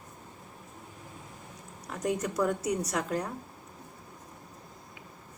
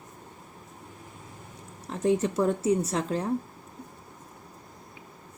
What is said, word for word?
आता इथे परत तीन साखळ्या